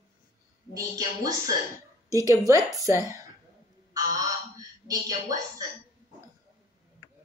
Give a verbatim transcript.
Die Gewürze. Die Gewürze. Ah, die Gewürze.